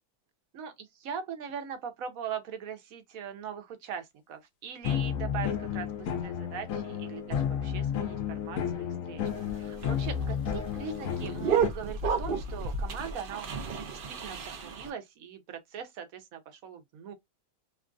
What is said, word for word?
Ну, я бы, наверно, попробовала пригласить, э, новых участников или добавить как раз быстрые задачи, или даже вообще сменить формат своих встреч. Вообще, какие признаки могут говорить о том, что команда, она уже действительно вдохновилась и процесс, соответственно, пошел, ну